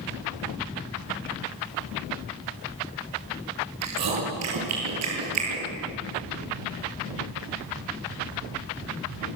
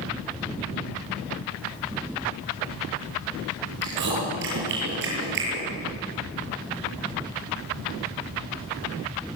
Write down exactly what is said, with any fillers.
(no speech)